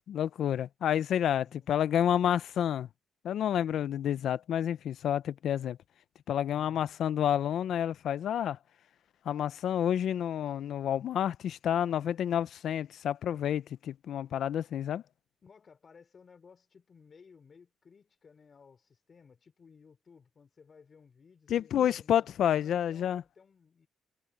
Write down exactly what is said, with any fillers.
Loucura. Aí, sei lá, tipo, ela ganha uma maçã. Eu não lembro de, de exato, mas enfim, só a tipo de exemplo. Tipo, ela ganha uma maçã do aluno, aí ela faz, ah, a maçã hoje no, no Walmart está noventa e nove centos, aproveite, tipo, uma parada assim, sabe? Moca, parece um negócio tipo meio, meio crítica, né, ao sistema, tipo o YouTube, quando você vai ver um vídeo, você Tipo o imagina, não, Spotify, já, tem, uma, já. tem um.